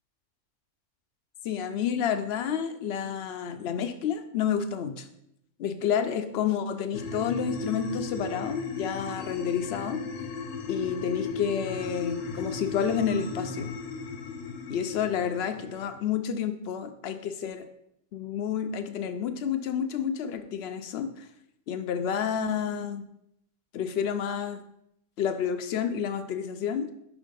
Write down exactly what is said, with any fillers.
Sí, a mí la verdad la, la mezcla no me gusta mucho. Mezclar es como tenéis todos los instrumentos separados, ya renderizados, y tenéis que como situarlos en el espacio. Y eso la verdad es que toma mucho tiempo, hay que ser muy, hay que tener mucho, mucho, mucho, mucha práctica en eso. Y en verdad prefiero más la producción y la masterización